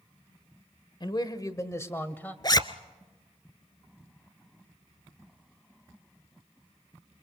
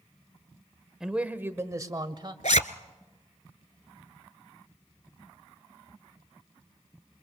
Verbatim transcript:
And where have you been this long time?